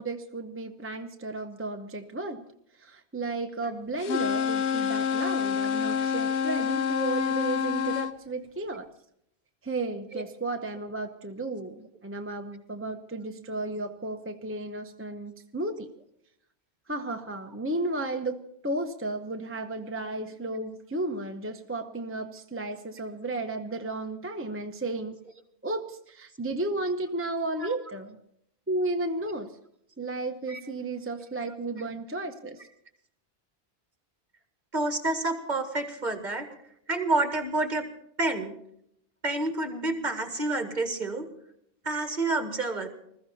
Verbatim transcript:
Objects would be prankster of the object world. Like a blender would be that loud, obnoxious friend who always interrupts with chaos. Hey, guess what I'm about to do? And I'm ab- about to destroy your perfectly innocent smoothie. Ha ha ha. Meanwhile, the toaster would have a dry, slow humor, just popping up slices of bread at the wrong time and saying, oops, did you want it now or later? Who even knows? Life is a series of slightly burnt choices. Toasters are perfect for that. And what about a pen? Pen could be passive aggressive, passive observer.